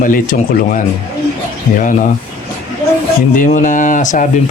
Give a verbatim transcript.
Maliit yung kulungan. Yun, no? Hindi mo na sabing